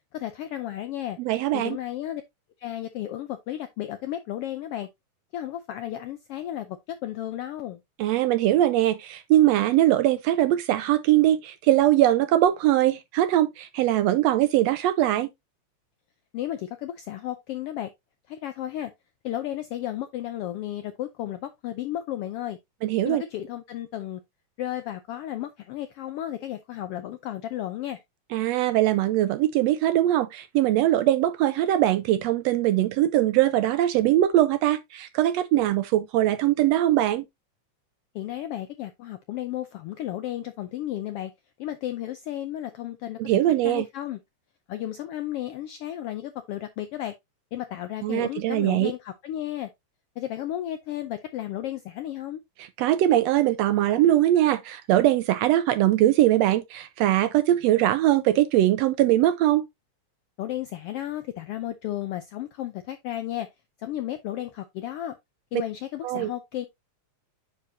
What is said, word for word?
có thể thoát ra ngoài đó nha. Vậy hả Hiện tượng bạn? này á thì ra do cái hiệu ứng vật lý đặc biệt ở cái mép lỗ đen đó bạn, chứ hông có phải là do ánh sáng hay là vật chất bình thường đâu. À, mình hiểu rồi nè. Nhưng mà nếu lỗ đen phát ra bức xạ Hawking đi, thì lâu dần nó có bốc hơi hết không? Hay là vẫn còn cái gì đó sót lại? Nếu mà chỉ có cái bức xạ Hawking đó bạn, thoát ra thôi ha, thì lỗ đen nó sẽ dần mất đi năng lượng nè, rồi cuối cùng là bốc hơi biến mất luôn bạn ơi. Mình hiểu Nhưng mà rồi. cái chuyện thông tin từng rơi vào có là mất hẳn hay không á, thì các nhà khoa học là vẫn còn tranh luận nha. À, vậy là mọi người vẫn chưa biết hết, đúng không? Nhưng mà nếu lỗ đen bốc hơi hết á bạn, thì thông tin về những thứ từng rơi vào đó đó sẽ biến mất luôn hả ta? Có cái cách nào mà phục hồi lại thông tin đó không bạn? Hiện nay á bạn, các nhà khoa học cũng đang mô phỏng cái lỗ đen trong phòng thí nghiệm này bạn, để mà tìm hiểu xem á là thông tin nó Mình có thể hiểu rồi thoát ra nè. hay không. Họ dùng sóng âm nè, ánh sáng hoặc là những cái vật liệu đặc biệt đó bạn, để mà tạo ra cái hiệu À, thì ứng ra là giống lỗ vậy. đen thật đó nha. Vậy thì bạn có muốn nghe thêm về cách làm lỗ đen giả này không? Có chứ bạn ơi, mình tò mò lắm luôn á nha. Lỗ đen giả đó hoạt động kiểu gì vậy bạn? Và có giúp hiểu rõ hơn về cái chuyện thông tin bị mất không? Lỗ đen giả đó thì tạo ra môi trường mà sóng không thể thoát ra nha, giống như mép lỗ đen thật vậy đó. Khi Biết quan sát cái bức xạ rồi. Hawking